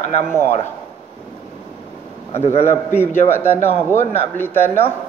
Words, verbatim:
nama dah. Ha, tu kalau pi pejabat tanah pun nak beli tanah